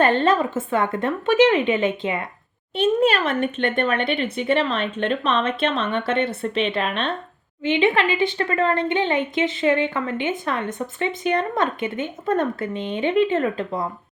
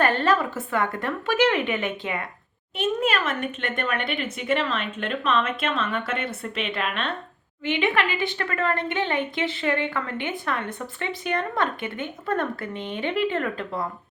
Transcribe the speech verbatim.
എല്ലാവർക്കും സ്വാഗതം പുതിയ വീഡിയോയിലേക്ക്. ഇന്ന് ഞാൻ വന്നിട്ടുള്ളത് വളരെ രുചികരമായിട്ടുള്ളൊരു പാവയ്ക്ക മാങ്ങാക്കറി റെസിപ്പി ആയിട്ടാണ്. വീഡിയോ കണ്ടിട്ട് ഇഷ്ടപ്പെടുവാണെങ്കിൽ ലൈക്ക് ചെയ്യുക, ഷെയർ ചെയ്യുക, കമൻറ്റ് ചെയ്യുക, ചാനൽ സബ്സ്ക്രൈബ് ചെയ്യാനും മറക്കരുത്. അപ്പോൾ നമുക്ക് നേരെ വീഡിയോയിലോട്ട് പോകാം.